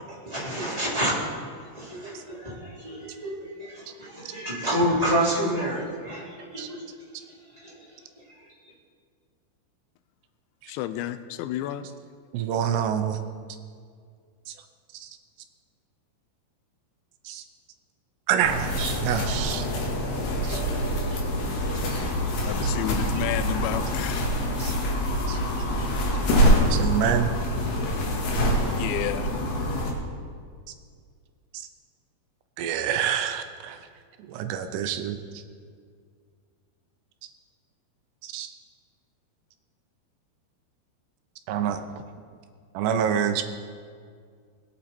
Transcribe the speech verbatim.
I will cross your merit. What's up, gang? What's up, B-Rise? What's going on? Yes. Have to see what this man's about. It's a man? Yeah. Yeah. I got that shit. I don't know. I don't know, man.